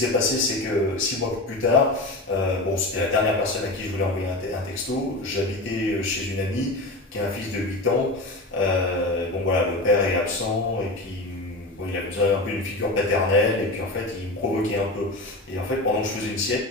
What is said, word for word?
Ce qui s'est passé, c'est que six mois plus tard, euh, bon, c'était la dernière personne à qui je voulais envoyer un, un texto. J'habitais chez une amie qui a un fils de huit ans. Euh, bon voilà, le père est absent et puis bon, il a besoin un peu d'une figure paternelle et puis en fait il me provoquait un peu. Et en fait pendant que je faisais une sieste,